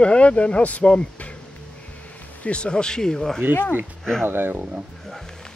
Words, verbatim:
Her, den har svamp. Disse har skiva. Riktig, det har jeg jo, ja.